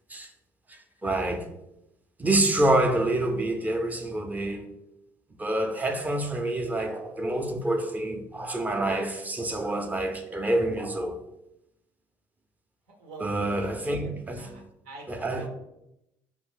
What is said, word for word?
like destroyed a little bit every single day. But headphones for me is like the most important thing to my life since I was like eleven years old. But I think I, th- I